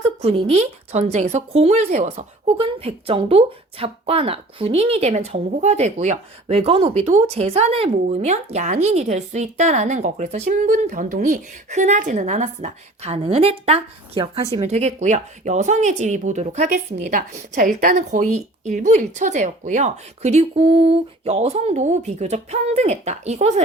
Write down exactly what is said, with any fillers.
상급 군인이 전쟁에서 공을 세워서 혹은 백정도 잡과나 군인이 되면 정호가 되고요. 외건오비도 재산을 모으면 양인이 될 수 있다라는 거. 그래서 신분 변동이 흔하지는 않았으나 가능은 했다. 기억하시면 되겠고요. 여성의 지위 보도록 하겠습니다. 자, 일단은 거의 일부 일처제였고요. 그리고 여성도 비교적 평등했다. 이것을